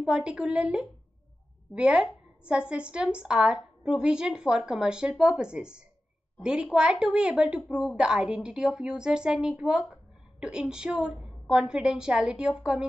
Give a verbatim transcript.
particularly, where such systems are provisioned for commercial purposes. They require to be able to prove the identity of users and network to ensure confidentiality of communication.